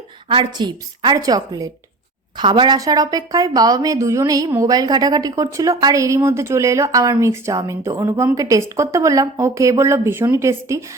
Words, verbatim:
আর chips আর chocolate. খাবার আসার অপেক্ষায় বাবা মেয়ে দুজনেই মোবাইল ঘাটাঘাটি করছিল, আর এরই মধ্যে চলে এলো আমার মিক্স চাউমিন। তো অনুপমকে টেস্ট করতে বললাম, ও খেয়ে বললো ভীষণই টেস্টি।